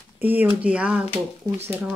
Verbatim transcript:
io di ago userò